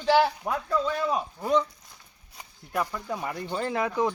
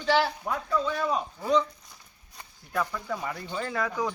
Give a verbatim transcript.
વાત કહો હોય આવો હો સીતાફળ તમારી હોય ને તો